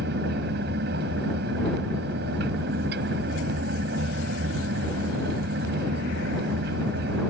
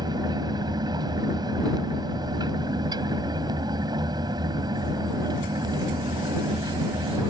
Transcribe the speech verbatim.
(no speech)